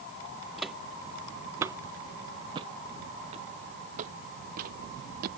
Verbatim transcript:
(no speech)